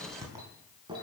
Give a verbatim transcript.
(no speech)